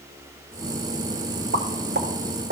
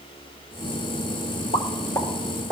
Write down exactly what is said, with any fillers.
(no speech)